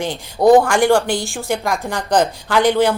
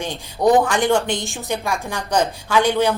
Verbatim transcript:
हैं। ओ हालेलुया, अपने यीशु से प्रार्थना कर। हालेलुया,